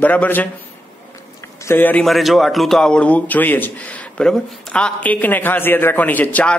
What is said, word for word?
બરાબર છે. તૈયારીમાં રહેજો, આટલું તો આવડવું જોઈએ જ. બરાબર. આ એકને ખાસ યાદ રાખવાની છે. ચાર